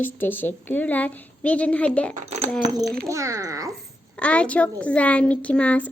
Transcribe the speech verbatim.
Teşekkürler. Verin hadi. Ver ya. Aa çok güzel Mickey Mouse.